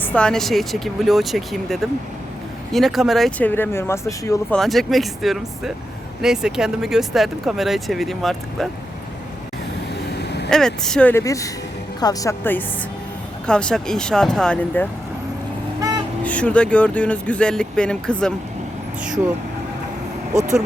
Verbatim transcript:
Hastane şeyi çekeyim, vlog çekeyim dedim. Yine kamerayı çeviremiyorum. Aslında şu yolu falan çekmek istiyorum size. Neyse kendimi gösterdim. Kamerayı çevireyim artık da. Evet, şöyle bir kavşaktayız. Kavşak inşaat halinde. Şurada gördüğünüz güzellik benim kızım. Şu. Oturmuş.